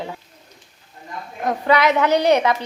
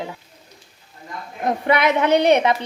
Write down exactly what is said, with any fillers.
fry झालेले आहेत आपले